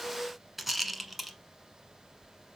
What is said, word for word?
(no speech)